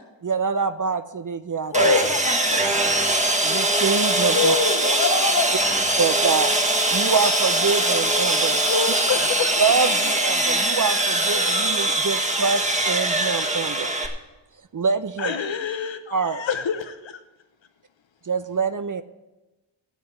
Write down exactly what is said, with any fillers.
Yarara box of the yard. You are forgiven, Amber. Love you, Amber. You are forgiven. You need just trust in him, Amber. Let him. All right. Just let him in.